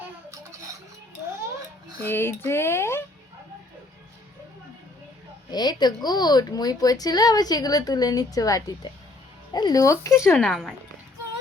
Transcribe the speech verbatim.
এই যে এই তো গুড, মুই পড়ছিল আবার সেগুলো তুলে নিচ্ছে বাটিতে। লক্ষ্মী শোনা আমার।